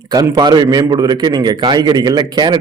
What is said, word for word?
கண் பார்வை மேம்படுவதற்கு நீங்கள் காய்கறிகளில் கேரட்